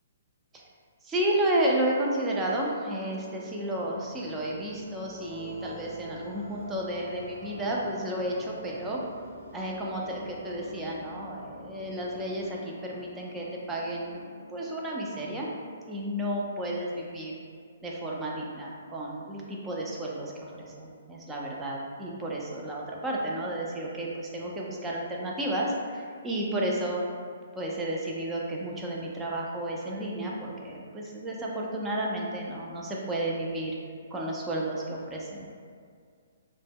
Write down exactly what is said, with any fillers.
Sí, lo he lo he considerado, este, sí lo sí lo he visto, sí, tal vez en algún punto de de mi vida, pues, lo he hecho, pero, eh, como te que te decía, ¿no? Eh, las leyes aquí permiten que te paguen, pues, una miseria y no puedes vivir de forma digna con el tipo de sueldos que ofrecen, es la verdad. Y por eso la otra parte, ¿no? De decir: "Okey, pues tengo que buscar alternativas", y por eso, pues, he decidido que mucho de mi trabajo es en línea, porque, pues, desafortunadamente no no se puede vivir con los sueldos que ofrecen.